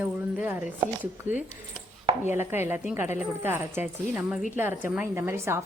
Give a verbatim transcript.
உளுந்து அரிசி சுக்கு ஏலக்காய் எல்லாத்தையும் கடையில் கொடுத்து அரைச்சாச்சு. நம்ம வீட்டில் அரைச்சோம்னா இந்த மாதிரி சாஃப்ட்